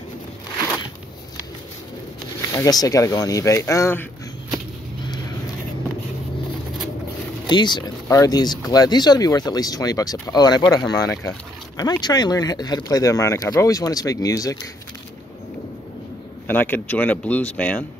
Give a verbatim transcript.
I guess I gotta go on eBay. Um, these are these glad. These ought to be worth at least twenty bucks a pop. Oh, and I bought a harmonica. I might try and learn how to play the harmonica. I've always wanted to make music, and I could join a blues band.